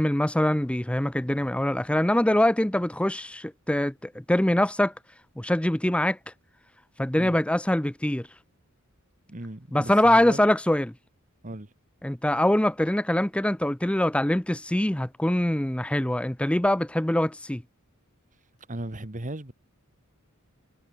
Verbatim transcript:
مثلا بيفهمك الدنيا من اولها لاخرها، انما دلوقتي انت بتخش ت- ت- ترمي نفسك وشات جي بي تي معاك، فالدنيا مم. بقت اسهل بكتير. مم. بس انا بس بقى عايز دلوقتي اسالك سؤال. قول. انت اول ما ابتدينا كلام كده انت قلت لي لو اتعلمت السي هتكون حلوة، انت ليه بقى بتحب لغة السي؟ انا ما بحبهاش.